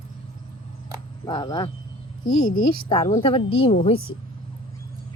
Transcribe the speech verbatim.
বাবা কি ইলিশ, তার মধ্যে আবার ডিমও হয়েছে।